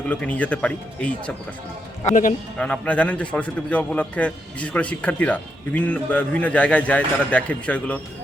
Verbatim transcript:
এগুলোকে নিয়ে যেতে পারি এই ইচ্ছা প্রকাশ করি। কারণ আপনারা জানেন যে সরস্বতী পূজা উপলক্ষে বিশেষ করে শিক্ষার্থীরা বিভিন্ন বিভিন্ন জায়গায় যায়, তারা দেখে বিষয়গুলো।